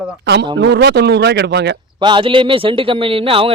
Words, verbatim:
நூறுரூவா தொண்ணூறுரூவாய்க்கு எடுப்பாங்க. இப்போ அதுலேயுமே சென்ட் கம்பெனியுமே அவங்க